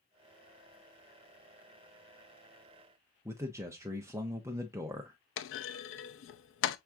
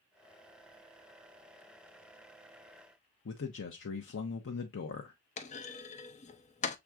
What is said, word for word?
With a gesture, he flung open the door.